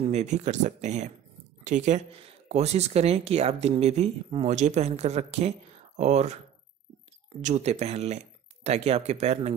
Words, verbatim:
में भी कर सकते हैं। ठीक है, कोशिश करें कि आप दिन में भी मोजे पहन कर रखें और जूते पहन लें ताकि आपके पैर नंगे